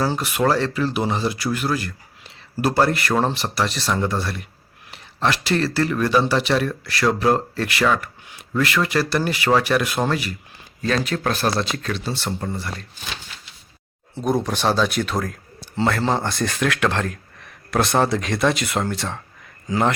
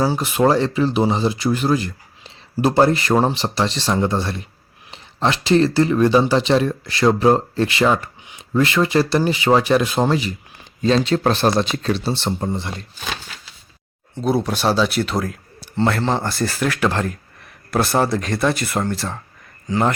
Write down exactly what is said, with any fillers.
दिनांक सोळा एप्रिल दोन हजार चोवीस रोजी दुपारी शिवणाम सप्ताहाची सांगता झाली. आष्टी येथील वेदांताचार्य शब्र एकशे आठ विश्व चैतन्य शिवाचार्य स्वामीजी यांचे प्रसादाचे कीर्तन संपन्न झाले. गुरुप्रसादाची थोरी महिमा असे श्रेष्ठ भारी, प्रसाद घेताची स्वामीचा नाश